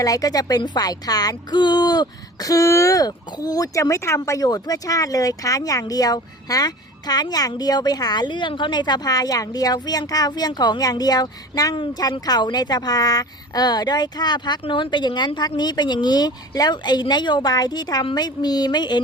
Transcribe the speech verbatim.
อะไรก็จะเป็นฝ่ายค้านคือคือครูจะไม่ทำประโยชน์เพื่อชาติเลยค้านอย่างเดียวฮะค้านอย่างเดียวไปหาเรื่องเขาในสภาอย่างเดียวเฟี้ยงข้าวเฟี้ยงของอย่างเดียวนั่งชันเข่าในสภาเอ่อด้อยค่าพักโน้นเป็นอย่างนั้นพักนี้เป็นอย่างนี้แล้วไอ้นโยบายที่ทำไม่มีไม่เห็น